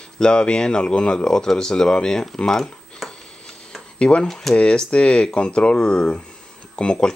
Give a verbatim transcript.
le va bien, algunas otras veces le va bien, mal. Y bueno, eh, este control, como cualquier